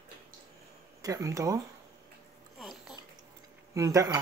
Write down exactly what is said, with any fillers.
Kẹo tố. Không tệ à?